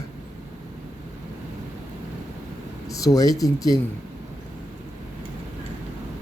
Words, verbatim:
สวยจริง